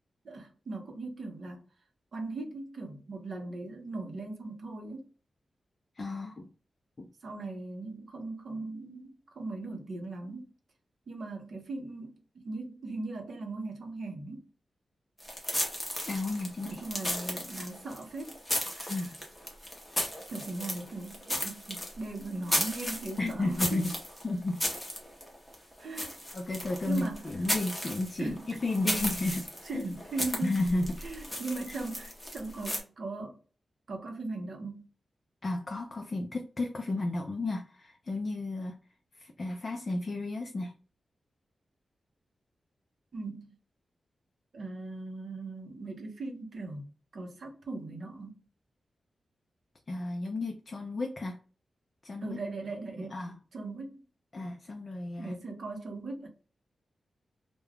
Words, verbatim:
Ờ, nó cũng như kiểu là one hit ấy, kiểu một lần đấy nổi lên xong thôi ấy. Ờ. Sau này cũng không không không mấy nổi tiếng lắm, nhưng mà cái phim hình như hình như là tên là Ngôi nhà trong hẻm ấy. À, Ngôi nhà trong nói hẻm. chung là đáng sợ phết. Ừ. Kiểu cái nhà này kiểu đêm mà nói nghe thấy sợ. Ok, tôi tôi mình chuyển đi chuyển chuyển cái phim đi. Chuyển phim đi. Nhưng mà Trâm Trâm có có có coi phim hành động không? À, có có phim thích thích có phim hành động đúng nha, giống như uh, Fast and Furious này. Ừ. À, mấy cái phim kiểu có sát thủ này nọ. À, giống như John Wick hả? John ừ, Wick. Đây đây đây đây. À. John Wick. À, xong rồi. Ngày xưa coi John Wick.